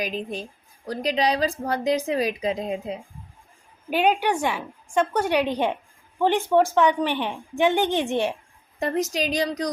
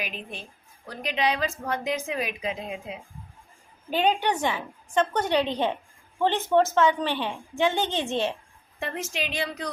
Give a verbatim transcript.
Ready थी। उनके drivers बहुत देर से वेट कर रहे थे। डायरेक्टर जान, सब कुछ रेडी है, पुलिस स्पोर्ट्स पार्क में है, जल्दी कीजिए। तभी स्टेडियम के